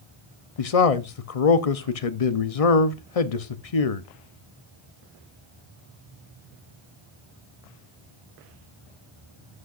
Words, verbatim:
Besides, the crocus which had been reserved had disappeared.